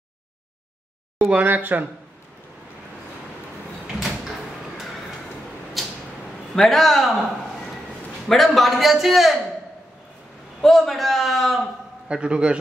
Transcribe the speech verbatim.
One action. Madam madam बाড়িতে আছেন? ও madam একটু ঢুকে